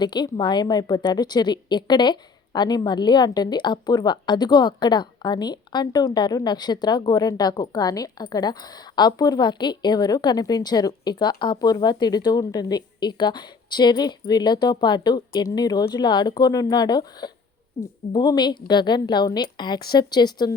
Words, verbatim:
కి మాయమైపోతాడు చెర్రీ. ఎక్కడే అని మళ్ళీ అంటుంది అపూర్వ. అదిగో అక్కడ అని అంటూ ఉంటారు నక్షత్ర, గోరెంటాకు. కానీ అక్కడ అపూర్వకి ఎవరు కనిపించరు. ఇక అపూర్వ తిడుతూ ఉంటుంది. ఇక చెర్రీ వీళ్ళతో పాటు ఎన్ని రోజులు ఆడుకోనున్నాడో. భూమి గగన్ లవ్ని యాక్సెప్ట్ చేస్తుంది.